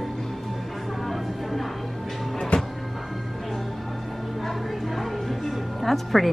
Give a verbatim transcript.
That's pretty